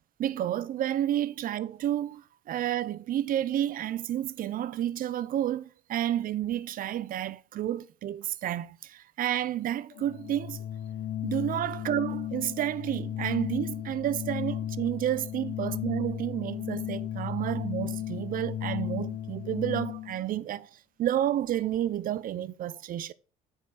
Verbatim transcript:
because when we try to uh, repeatedly and since cannot reach our goal, and when we try that growth takes time, and that good things do not come instantly, and this understanding changes the personality, makes us a calmer, more stable, and more capable of handling a long journey without any frustration.